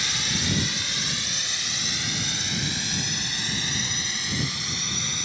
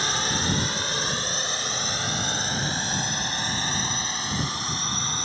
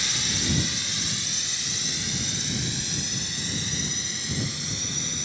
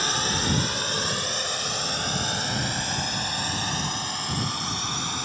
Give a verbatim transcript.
(no speech)